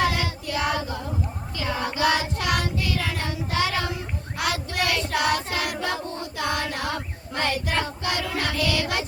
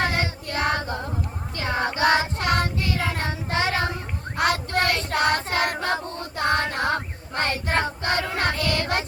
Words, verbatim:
त्यागं त्यागात् शान्तिरनन्तरम् अद्वेष्टा सर्वभूतानां मैत्रः करुण एव च